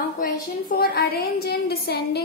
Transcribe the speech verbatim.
Now question four. Arrange in descending